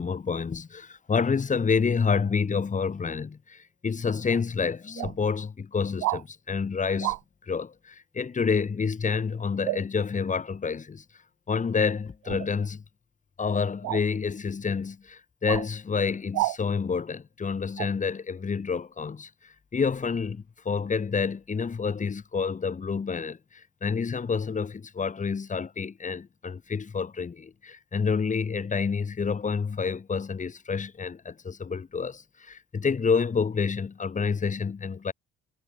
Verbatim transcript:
more points. Water is the very heartbeat of our planet. It sustains life, supports ecosystems, and drives growth. Yet today, we stand on the edge of a water crisis, one that threatens our very existence. That's why it's so important to understand that every drop counts. We often forget that enough Earth is called the blue planet. ninety-seven percent of its water is salty and unfit for drinking, and only a tiny zero point five percent is fresh and accessible to us. With a growing population, urbanization, and climate